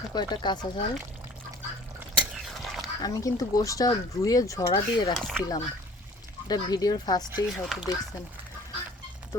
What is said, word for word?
কয়টা কাঁচা ঝাল। আমি কিন্তু গোশটা ধুয়ে ঝরা দিয়ে রাখছিলাম, এটা ভিডিওর ফার্স্টেই হয়তো দেখছেন। তো